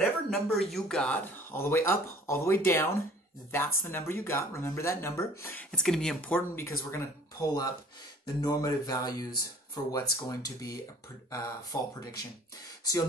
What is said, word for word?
Whatever number you got, all the way up, all the way down, that's the number you got. Remember that number. It's going to be important because we're going to pull up the normative values for what's going to be a uh, fall prediction. So you'll